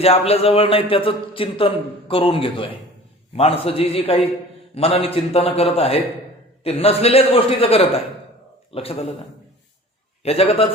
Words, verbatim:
जे आपल्या जवळ नाही त्याचं चिंतन करून घेतोय. माणसं जी जी काही मनाने चिंतन करत आहेत ते नसलेल्याच गोष्टीचं करत आहे. लक्षात आलं का? या जगतात